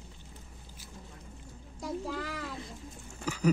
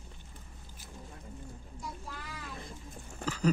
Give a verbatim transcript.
Bye-bye.